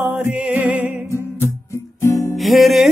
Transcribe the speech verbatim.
हेरे